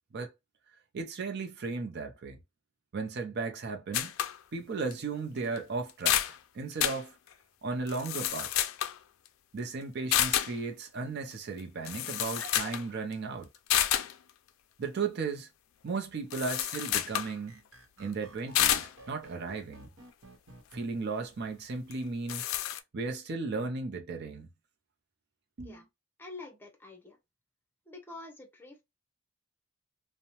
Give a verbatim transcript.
But it's rarely framed that way. When setbacks happen, people assume they are off track instead of on a longer path. This impatience creates unnecessary panic about time running out. The truth is, most people are still becoming in their twenties, not arriving. Feeling lost might simply mean we are still learning the terrain. Yeah, I like that idea because it